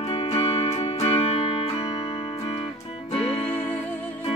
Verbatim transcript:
(no speech)